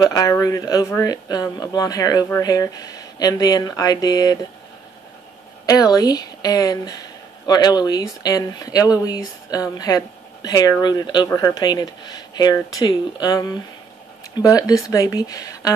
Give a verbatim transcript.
but I rooted over it, um, a blonde hair over her hair, and then I did Ellie and or Eloise, and Eloise um, had hair rooted over her painted hair too. Um, but this baby,